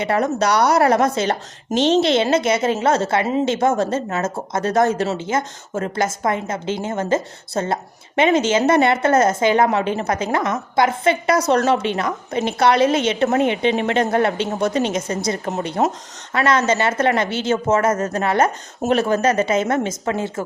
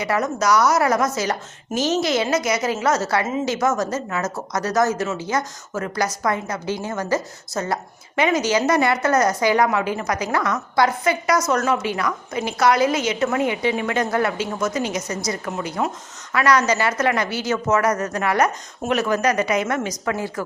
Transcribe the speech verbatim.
கேட்டாலும் தாராளமாக செய்யலாம். நீங்கள் என்ன கேட்குறீங்களோ அது கண்டிப்பாக வந்து நடக்கும். அதுதான் இதனுடைய ஒரு ப்ளஸ் பாயிண்ட் அப்படின்னே வந்து சொல்லலாம். மேடம் இது எந்த நேரத்தில் செய்யலாம் அப்படின்னு பார்த்தீங்கன்னா, பர்ஃபெக்டாக சொல்லணும் அப்படின்னா இன்னைக்கு காலையில் எட்டு மணி எட்டு நிமிடங்கள் அப்படிங்கும்போது நீங்கள் செஞ்சுருக்க முடியும். ஆனால் அந்த நேரத்தில் நான் வீடியோ போடாததுனால உங்களுக்கு வந்து அந்த டைமை மிஸ் பண்ணியிருக்க